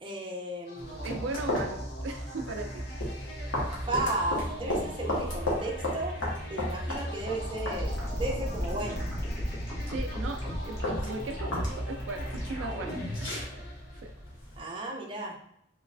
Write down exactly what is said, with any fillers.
Eh, ¿Es bueno o malo para ti? Pa, debe ser según el contexto, pero imagino que debe ser, debe ser como bueno. Sí, no, ¿qué pasa? Es bueno, es una buena. Ah, mirá.